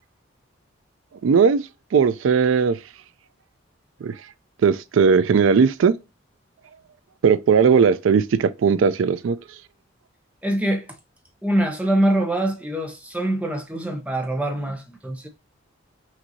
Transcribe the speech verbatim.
No es por ser este, generalista, pero por algo la estadística apunta hacia las motos. Es que, una, son las más robadas y dos, son con las que usan para robar más. Entonces,